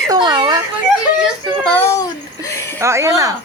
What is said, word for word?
Tumawa. Mag-serious mode. Oh, ayan na.